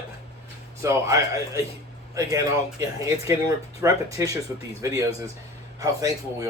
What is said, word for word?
So I, I, I again, I'll, yeah, it's getting re- repetitious with these videos is how thankful we